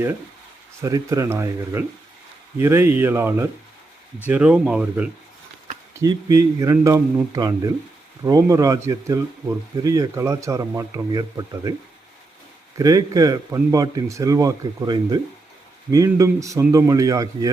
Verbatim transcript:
சரித்திர நாயகர்கள் இறையியலாளர் ஜெரோம் அவர்கள் கிபி இரண்டாம் நூற்றாண்டில் ரோம ராஜ்யத்தில் ஒரு பெரிய கலாச்சார மாற்றம் ஏற்பட்டது. கிரேக்க பண்பாட்டின் செல்வாக்கு குறைந்து மீண்டும் சொந்த மொழியாகிய